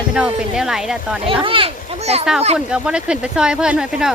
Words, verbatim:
พี่น้องเป็นเรื่องไรแต่ตอนนี้เนาะแต่เศร้าคุณก็บ่ได้ขึ้นไปซอยเพื่อนพี่น้อง